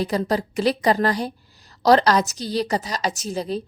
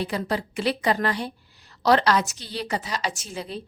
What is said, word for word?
Icon पर click करना है। और आज की ये कथा अच्छी लगे